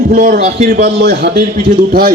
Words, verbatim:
ফুলৰ আশীৰ্বাদ লৈ হাতীৰ পিঠিত উঠাই